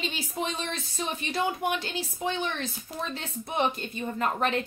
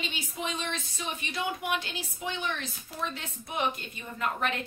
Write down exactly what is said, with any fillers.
to be spoilers, so if you don't want any spoilers for this book, if you have not read it